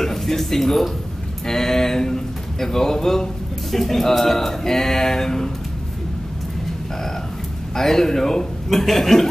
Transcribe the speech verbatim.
Still single and available, uh, and uh, I don't know.